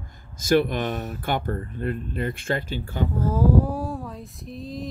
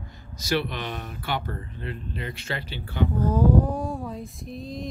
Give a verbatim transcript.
So, uh, copper. They're, they're extracting copper. Oh, I see.